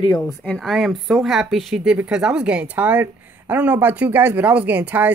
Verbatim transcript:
videos. And I am so happy she did, because I was getting tired. I don't know about you guys, but I was getting tired